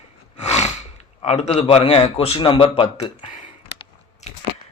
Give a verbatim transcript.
அடுத்தது பாருங்கள், question number பத்து.